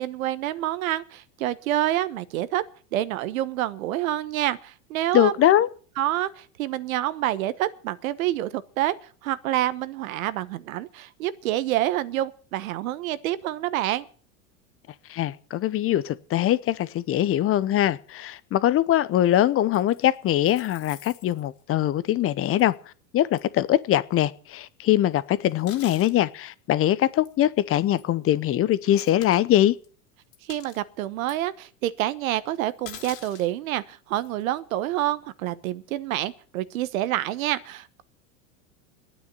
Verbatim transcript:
Liên quan đến món ăn, trò chơi á, mà trẻ thích để nội dung gần gũi hơn nha. Nếu á, Được đó. khó á, thì mình nhờ ông bà giải thích bằng cái ví dụ thực tế hoặc là minh họa bằng hình ảnh giúp trẻ dễ hình dung và hào hứng nghe tiếp hơn đó bạn. À, có cái ví dụ thực tế chắc là sẽ dễ hiểu hơn ha. Mà có lúc á, người lớn cũng không có chắc nghĩa hoặc là cách dùng một từ của tiếng mẹ đẻ đâu. Nhất là cái từ ít gặp nè. Khi mà gặp phải tình huống này đó nha, bạn nghĩ cái cách tốt nhất để cả nhà cùng tìm hiểu rồi chia sẻ là cái gì? Khi mà gặp từ mới á, thì cả nhà có thể cùng tra từ điển nè, hỏi người lớn tuổi hơn hoặc là tìm trên mạng rồi chia sẻ lại nha.